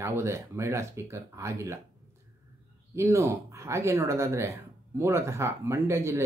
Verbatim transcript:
ಯಾವುದೇ ಮಹಿಳಾ ಸ್ಪೀಕರ್ ಆಗಿಲ್ಲ. ಇನ್ನು ಹಾಗೆ ನೋಡೋದಾದರೆ ಮೂಲತಃ ಮಂಡ್ಯ ಜಿಲ್ಲೆ